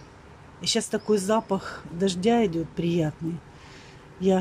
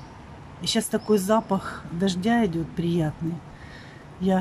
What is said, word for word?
И сейчас такой запах дождя идет приятный.